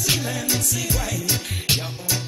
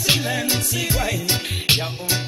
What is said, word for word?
silence, wine.